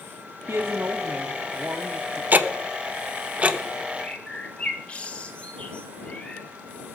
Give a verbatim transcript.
He is an old man. One